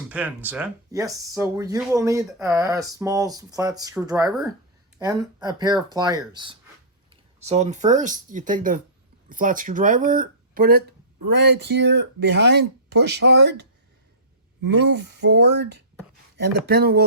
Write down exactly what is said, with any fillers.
pins, eh? Yes, so you will need a small flat screwdriver and a pair of pliers. So first, you take the flat screwdriver, put it right here behind, push hard, move forward, and the pin will